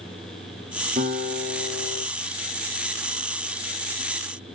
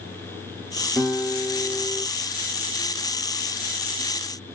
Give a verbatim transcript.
(no speech)